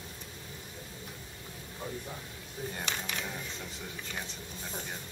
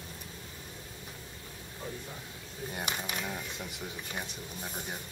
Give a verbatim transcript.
Yeah, probably not, since there's a chance it will never get